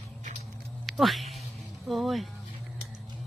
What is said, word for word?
โอ้ยโอ้ย